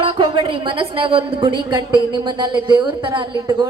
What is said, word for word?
ಹೋಗ್ಬೇಡ್ರಿ, ಮನಸ್ನಾಗ ಒಂದ್ ಗುಡಿ ಕಟ್ಟಿ ನಿಮ್ಮನ್ನಲ್ಲಿ ದೇವ್ರ ತರ ಅಲ್ಲಿ ಇಟ್ಕೊಂಡು